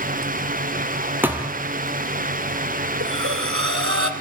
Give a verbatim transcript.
(no speech)